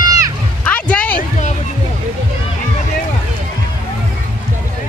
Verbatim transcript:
आ जाए